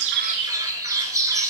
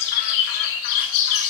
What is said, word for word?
(no speech)